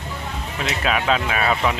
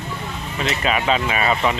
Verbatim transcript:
บรรยากาศด้านหน้าครับตอน